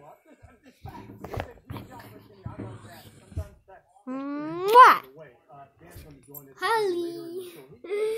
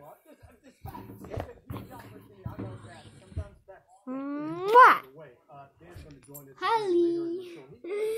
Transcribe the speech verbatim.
Mwah! Holly.